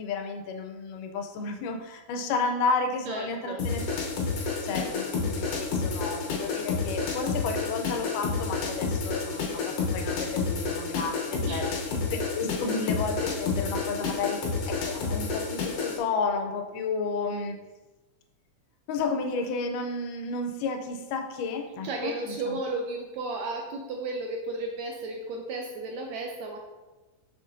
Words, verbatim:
Veramente non non mi posso proprio lasciare andare che sono lì a Certo. trattenere ceh, nel senso no, devo dire che forse qualche volta l'ho fatto, ma che adesso sono abbastanza grande per non farlo, ceh preferisco mille volte prendere una cosa magari ecco, un po' più sottotono, un po' più, mhmm, non so come dire, che non non sia chissà che, ceh che ecco, non si diciamo omologhi un po' a tutto quello che potrebbe essere il contesto della festa, ma